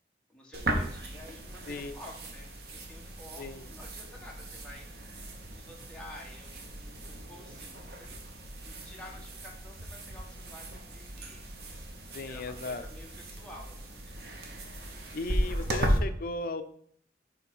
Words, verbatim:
No seu caso, já é de uma certa Sim, forma, né, porque sem foco sim. não adianta nada, você vai se você: "Ah, eu eu consigo", se tirar a notificação, você vai pegar o celular e vai ver que vira Sim, uma coisa exato. meio pessoal. E você já chegou ao